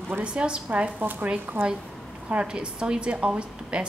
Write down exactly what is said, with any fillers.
What is sales price for great quality? So is it always the best?